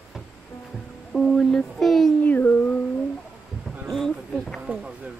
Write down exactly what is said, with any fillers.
Une feigneux. Une feigneux.